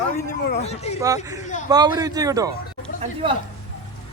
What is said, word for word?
ബാബുര് വിജയ് കേട്ടോ.